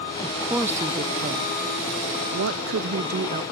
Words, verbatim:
Of course he would care. What could he do else?